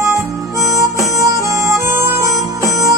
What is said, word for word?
(no speech)